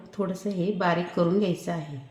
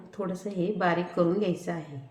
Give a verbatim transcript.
थोडंसं हे बारीक करून घ्यायचं आहे.